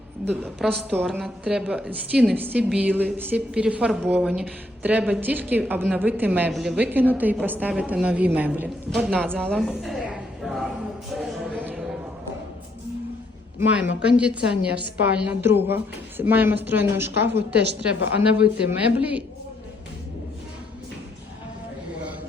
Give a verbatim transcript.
просторно, треба, стіни всі білі, всі перефарбовані, треба тільки обновити меблі, викинути і поставити нові меблі. Одна зала. Маємо кондиціонер, спальня, друга. Маємо встроєну шкафу, теж треба оновити меблі.